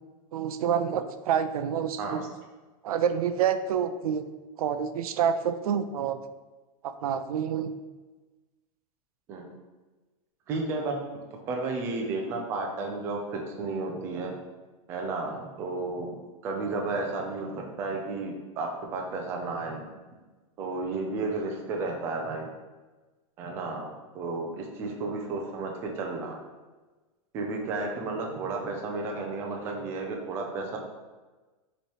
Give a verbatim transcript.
तो उसके बाद अब ट्राई करूंगा उसको। हाँ। अगर मिल जाए तो कॉलेज भी स्टार्ट करता हूँ और अपना आदमी। हम्म। ठीक है, पर पर भाई यही देखना, पार्ट टाइम जॉब फिक्स नहीं होती है है ना? तो कभी कभार ऐसा भी हो सकता है कि आपके पास पैसा ना आए, तो ये भी एक रिस्क रहता है भाई, है ना? तो इस चीज को भी सोच समझ के चलना, क्योंकि क्या है कि मतलब थोड़ा पैसा, मेरा कहने का मतलब ये है कि थोड़ा पैसा